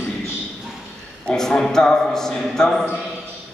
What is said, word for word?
Confrontavam-se então